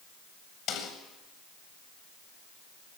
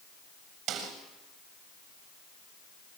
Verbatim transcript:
(no speech)